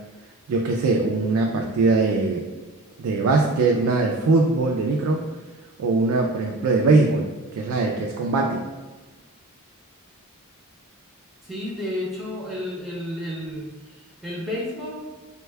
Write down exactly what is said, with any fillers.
yo qué sé, una partida de, de básquet, una de fútbol, de micro, o una, por ejemplo, de béisbol, que es la de que es combate. Sí, de hecho, el, el, el, el béisbol